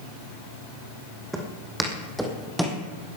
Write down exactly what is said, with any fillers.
(no speech)